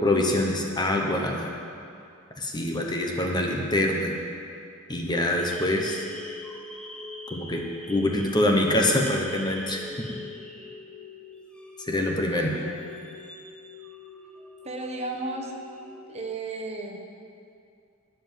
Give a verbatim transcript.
provisiones, agua, así, baterías para una linterna. Y ya después, como que cubrir toda mi casa para que no entre. Sería lo primero. Pero digamos, eh,